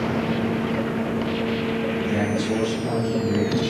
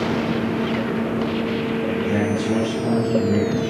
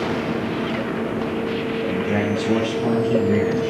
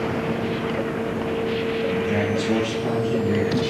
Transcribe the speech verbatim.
And George County Raiders.